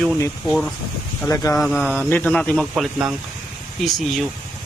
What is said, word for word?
unit or talagang uh, need na natin magpalit ng E C U.